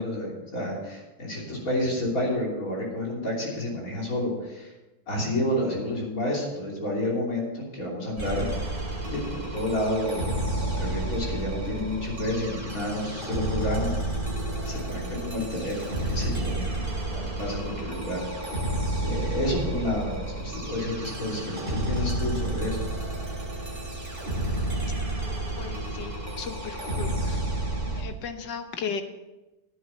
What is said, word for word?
O sea, en ciertos países usted va y lo, lo va a recoger un taxi que se maneja solo. Así de evolu- así evolución va esto. Entonces va a llegar un momento en que vamos a andar de por todo lado, carritos que ya no tienen mucho precio, nada más que usted lo programa, se conecta como el teléfono, qué sé yo, pasa a cualquier lugar. Eh, eso por un lado, este tipo de ciertas cosas, pero ¿qué piensas tú sobre eso? Pues sí, súper cool. He pensado que